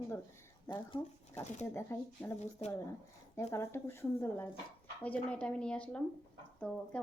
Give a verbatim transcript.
সুন্দর দেখো কাছে থেকে দেখাই, নাহলে বুঝতে পারবে না। দেখো কালারটা খুব সুন্দর লাগছে, ওই জন্য এটা আমি নিয়ে আসলাম। তো